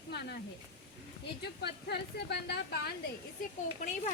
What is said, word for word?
माना है। ये जो पत्थर से बंधा बांध है इसे कोंकणी